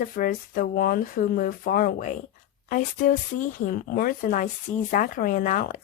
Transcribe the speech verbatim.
first the one who moved far away. I still see him more than I see Zachary and Alex.